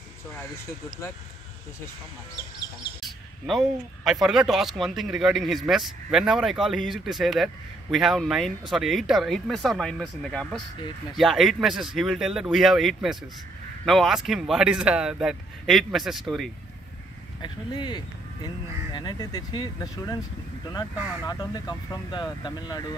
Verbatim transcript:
So I wish you good luck. This is from my side. Thank you. Now I forgot to ask one thing regarding his mess. Whenever I call, he used to say that we have nine, sorry, eight or eight messes or nine messes in the campus. Eight messes. Yeah, eight messes. He will tell that we have eight messes. Now ask him what is uh, that eight messes story. Actually, in N I T Trichy, the students do not come, not only come from the Tamil Nadu